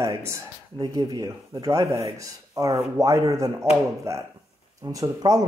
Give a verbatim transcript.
bags they give you, the dry bags, are wider than all of that. And so the problem